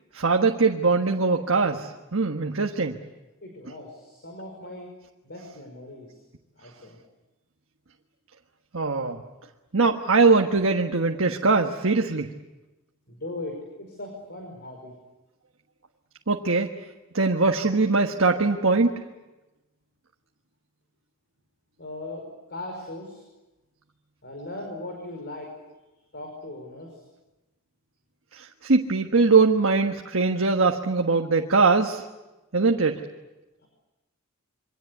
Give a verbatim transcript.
Father kid bonding over cars. Hmm, interesting. It was some of my best memories, I say. Oh. Now I want to get into vintage cars, seriously. Do it, it's a fun hobby. Okay, then what should be my starting point? Uh, car shows, uh, learn what you like, talk to owners. See, people don't mind strangers asking about their cars, isn't it?